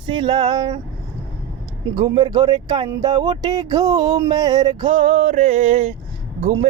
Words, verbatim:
ছিলা ঘুমের ঘরে কান্দা উঠি ঘুমের ঘরে ঘুমের